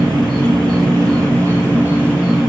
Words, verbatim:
(no speech)